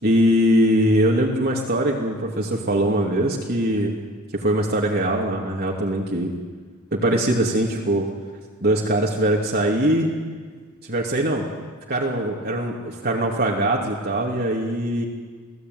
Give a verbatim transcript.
E eu lembro de uma história que meu professor falou uma vez que, que foi uma história real, na na real também, que foi parecida assim, tipo, dois caras tiveram que sair, tiveram que sair não, ficaram, eram, ficaram naufragados e tal, e aí